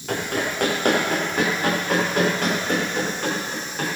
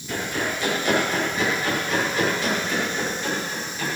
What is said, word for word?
(no speech)